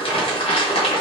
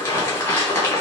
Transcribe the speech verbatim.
(no speech)